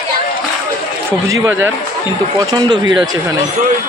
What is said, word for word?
সবজি বাজার, কিন্তু প্রচণ্ড ভিড় আছে এখানে।